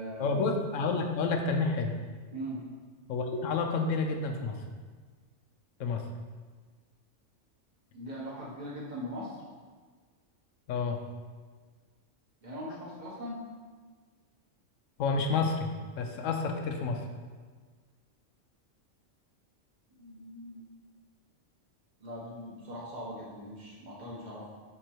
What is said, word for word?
هو بص، اقول لك اقول لك تلميح حلو. هو ليه علاقه كبيره جدا في مصر. في مصر. ليه علاقة كبيرة جدا بمصر؟ اه. يعني هو مش مصري أصلا؟ هو مش مصري بس اثر كتير في مصر. لا دي بصراحة صعبة جدا، دي مش، ما أعتقد مش هعرفها.